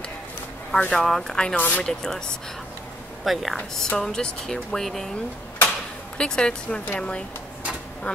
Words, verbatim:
our dog. I know I'm ridiculous. But yeah, so I'm just here waiting. Pretty excited to see my family.